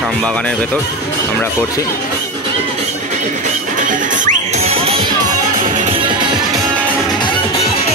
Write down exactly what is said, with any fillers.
আম বাগানের ভেতর আমরা করছি।